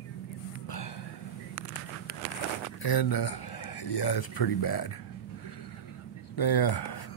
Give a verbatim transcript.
And uh, yeah, it's pretty bad. They uh,